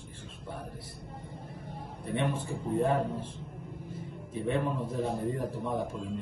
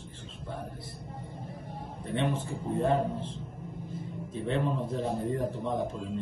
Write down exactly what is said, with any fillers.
y sus padres. Tenemos que cuidarnos y vémonos de la medida tomada por el